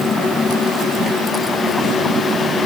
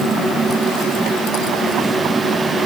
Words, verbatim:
(no speech)